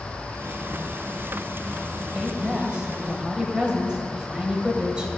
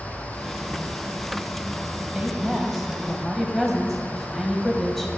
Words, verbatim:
Faith Ness, what mighty presence, mighty privilege.